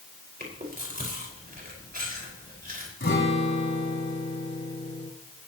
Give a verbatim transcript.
(no speech)